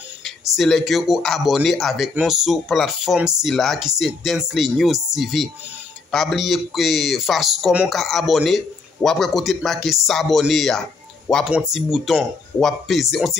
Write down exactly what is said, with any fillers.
c'est les que vous abonnez avec nous sur plateforme si là qui c'est Densley News T V. Pas oublier que face comment ka abonner ou après côté de marquer s'abonner ya ou après un petit bouton ou peser on